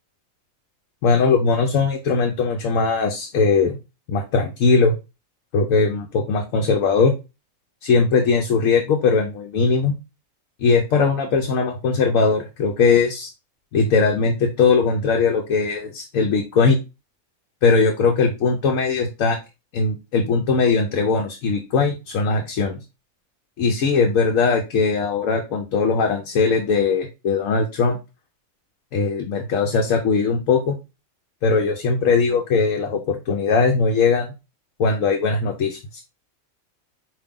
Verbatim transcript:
Bueno, los monos son un instrumento mucho más, eh, más tranquilo, creo que un poco más conservador. Siempre tiene su riesgo, pero es muy mínimo. Y es para una persona más conservadora. Creo que es literalmente todo lo contrario a lo que es el Bitcoin. Pero yo creo que el punto medio está en el punto medio entre bonos y Bitcoin son las acciones. Y sí, es verdad que ahora con todos los aranceles de, de Donald Trump, eh, el mercado se ha sacudido un poco, pero yo siempre digo que las oportunidades no llegan cuando hay buenas noticias.